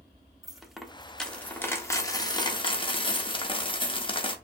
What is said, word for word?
(no speech)